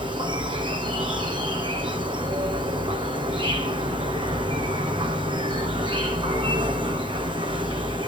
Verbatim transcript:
(no speech)